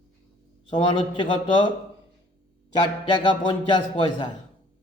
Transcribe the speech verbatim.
সমান হচ্ছে কত? চার টাকা পঞ্চাশ পয়সা।